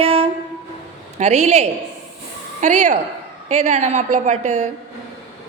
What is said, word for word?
അറിയില്ലേ? അറിയോ? ഏതാണ് മാപ്പിളപ്പാട്ട്?